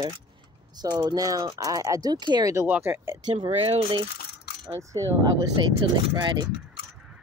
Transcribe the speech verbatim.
So now I, I do carry the walker temporarily until, I would say, till next Friday.